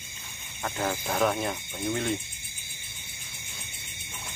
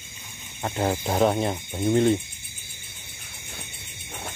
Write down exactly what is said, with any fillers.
ada darahnya Banyumili.